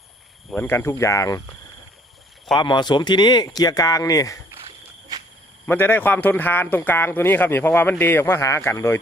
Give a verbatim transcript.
เหมือนกันทุกอย่างความเหมาะสมทีนี้เกียร์กลางนี่มันจะได้ความทนทานตรงกลางตัวนี้ครับนี่เพราะว่ามันเดออกมาหากันโดย